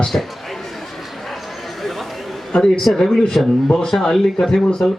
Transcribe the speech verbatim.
ಅಷ್ಟೇ. ಅದು it's A revolution. ಬಹುಶಃ ಅಲ್ಲಿ ಕಥೆಗಳು ಸ್ವಲ್ಪ